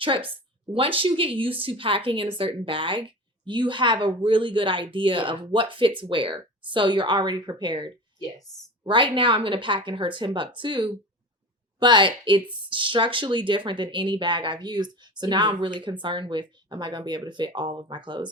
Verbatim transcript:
trips, once you get used to packing in a certain bag, you have a really good idea yeah. of what fits where. So you're already prepared. Yes. Right now, I'm going to pack in her Timbuktu, but it's structurally different than any bag I've used. So now mm-hmm. I'm really concerned with, am I going to be able to fit all of my clothes